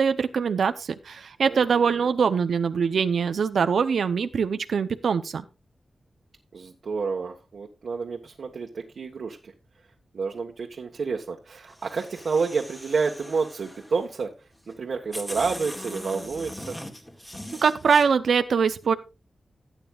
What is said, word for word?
дает рекомендации. Это довольно удобно для наблюдения за здоровьем и привычками питомца. Здорово. Вот надо мне посмотреть такие игрушки. Должно быть очень интересно. А как технология определяет эмоцию питомца? Например, когда он радуется или волнуется? Ну, как правило, для этого используют